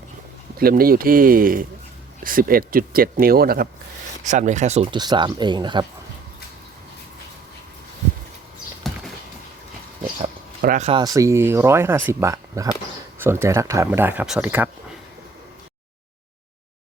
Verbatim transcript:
เล่มนี้อยู่ที่ สิบเอ็ดจุดเจ็ด นิ้วนะครับสั้นไปแค่ ศูนย์จุดสาม เองนะครับนี่ครับราคาสี่ร้อยห้าสิบบาทนะครับสนใจทักทายมาได้ครับสวัสดีครับ